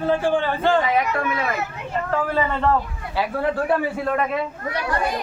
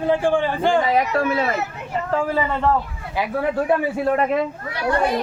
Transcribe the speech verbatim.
একটা মিলে নাই, একটাও মিলে নাই, যাও একজনের দুইটা মিছিল ওটাকে